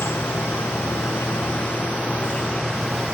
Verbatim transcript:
(no speech)